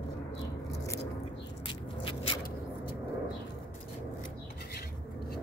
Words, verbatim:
(no speech)